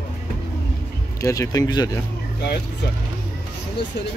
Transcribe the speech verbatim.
Gerçekten güzel ya. Gayet güzel. Şunu da söyleyeyim.